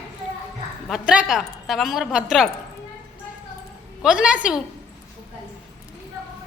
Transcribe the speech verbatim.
ଭଦ୍ରକ ତା ମାମୁଁ ଘର ଭଦ୍ରକ। କୋଉଦିନ ଆସିବୁ?